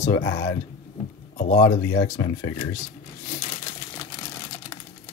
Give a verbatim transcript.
Also add a lot of the X-Men figures.